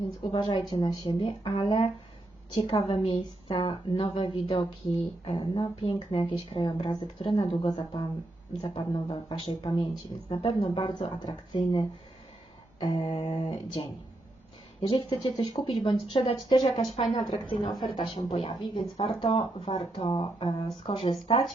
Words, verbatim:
Więc uważajcie na siebie, ale ciekawe miejsca, nowe widoki, no piękne jakieś krajobrazy, które na długo zapadną w Waszej pamięci. Więc na pewno bardzo atrakcyjny dzień. Jeżeli chcecie coś kupić bądź sprzedać, też jakaś fajna, atrakcyjna oferta się pojawi, więc warto, warto skorzystać.